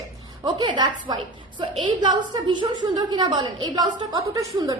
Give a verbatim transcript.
Okay, that's why. So এই ব্লাউজটা ভীষণ সুন্দর কিনা বলেন, এই ব্লাউজটা কতটা সুন্দর